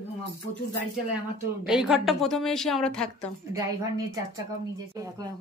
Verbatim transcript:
প্রচুর গাড়ি চালায় আমার তো। এই ঘরটা প্রথমে এসে আমরা থাকতাম, ড্রাইভার নিয়ে চার চাকাও নিয়ে যেত।